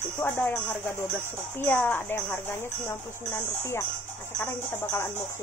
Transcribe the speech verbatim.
Itu ada yang harga dua belas rupiah, ada yang harganya sembilan puluh sembilan rupiah. Nah, sekarang kita bakal unboxing.